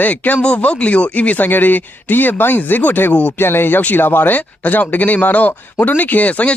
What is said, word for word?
ကမ်ဘူဗုတ်ကလီယို E V ဆိုင်ကယ်တွေဒီရဲ့ပိုင်းဈေးကွက်ထဲကိုပြန်လည်ရောက်ရှိလာပါတယ်ဒါကြောင့်ဒီကနေ့မှာတော့မိုတိုနစ်ခေဆိုင်ကယ်